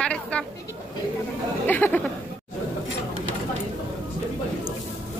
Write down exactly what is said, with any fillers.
잘했어.